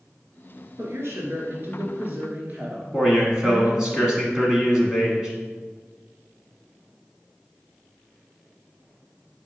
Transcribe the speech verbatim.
Poor young fellow, scarcely thirty years of age.